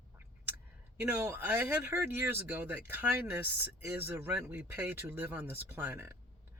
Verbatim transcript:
You know, I had heard years ago that kindness is the rent we pay to live on this planet.